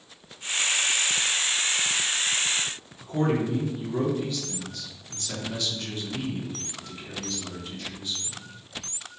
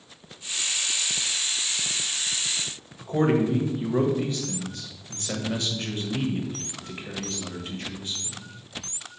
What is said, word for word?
Accordingly, he wrote these things and sent messengers immediately to carry his letter to Jerusalem.